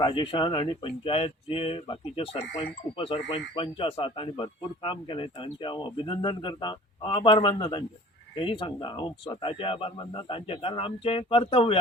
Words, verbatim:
राजेशान आणि पंचायत जे बाकीचे सरपंच उपसरपंच पंच आसात तांणी भरपूर काम केलें तांचें हांव अभिनंदन करता. हांव आभार मानना तांचे, तेणी सांगता हांव स्वताचे आभार मानना तांचे, कारण आमचें कर्तव्य.